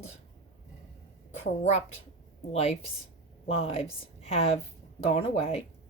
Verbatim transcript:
corrupt lives, lives have gone away.